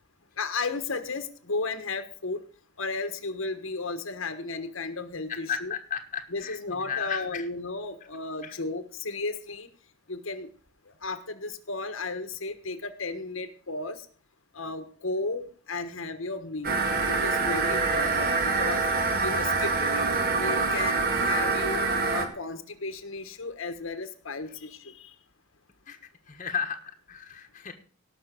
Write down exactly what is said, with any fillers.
I I would suggest go and have food, or else you will be also having any kind of health issue. This is not a Yeah. you know a joke. Seriously, you can after this call, I will say take a ten minute pause. Uh, go and have your meal. It is very important because you know skipping meal can have you a constipation issue as well as piles issue. Yeah.